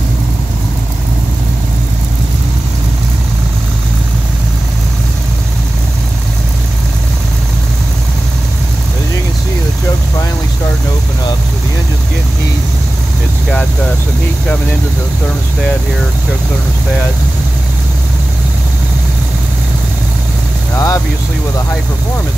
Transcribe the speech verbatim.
As you can see, the choke's finally starting to open up, so the engine's getting heat. It's got uh, some heat coming into the thermostat here, choke thermostat. Now obviously with a high performance